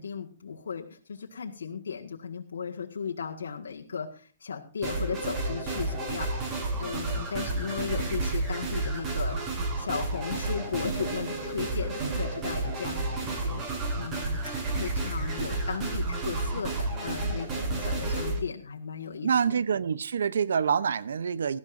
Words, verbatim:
定不会就去看景点，就肯定不会说注意到这样的一个小店或者走进去怎么样。但是因为有这些当地的那个小红书博主们推荐的这样的这样非常有当地特色的那个景点，还蛮有意思的。那这个你去了这个老奶奶的这个